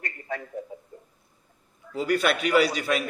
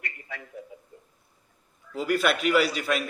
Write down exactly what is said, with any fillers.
define कर सकते हैं, वो भी फैक्ट्री वाइज डिफाइन